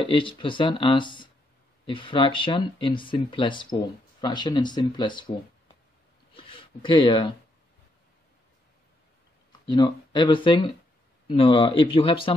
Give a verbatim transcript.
each percent as a fraction in simplest form. Fraction in simplest form. Okay. Uh, you know everything. No, uh, if you have some